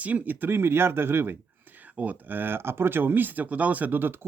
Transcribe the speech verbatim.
сім цілих три мільярда гривень. От. А протягом місяця вкладалося додатково